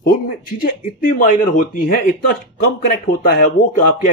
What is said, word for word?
चीजें इतनी माइनर होती हैं, इतना कम कनेक्ट होता है वो कि आपके